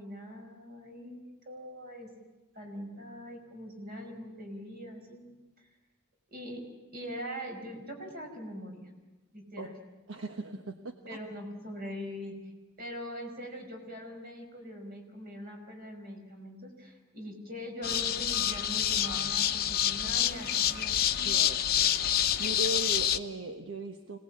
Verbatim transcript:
y nada, y todo desalentada y como sin ánimos de vivir así. Y, y era, yo, yo pensaba que me moría, literal, Ok. pero no, sobreviví. Pero en serio, yo fui a los médicos y los médicos me dieron una perla de medicamentos y que yo veía que mis días no me tomaban nada porque yo nada me hacía. Claro. Mire, eh, yo he visto